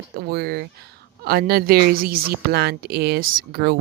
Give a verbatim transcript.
or another Z Z plant is growing.